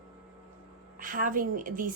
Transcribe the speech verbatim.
having these